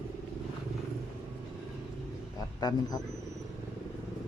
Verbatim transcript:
ตัดแป๊บนึงครับ